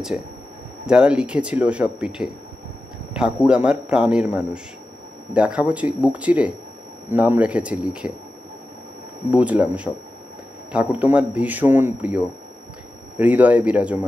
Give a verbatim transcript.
যারা লিখেছিল ওসব পিঠে। ঠাকুর আমার প্রাণের মানুষ, দেখাবো বুক চিরে, নাম রেখেছে লিখে। বুঝলাম সব। ঠাকুর তোমার ভীষণ প্রিয়, হৃদয়ে বিরাজমান।